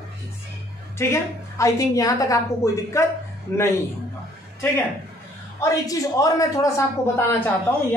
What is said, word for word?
ठीक है, I think यहां तक आपको कोई दिक्कत नहीं होगा। ठीक है, और एक चीज और मैं थोड़ा सा आपको बताना चाहता हूं।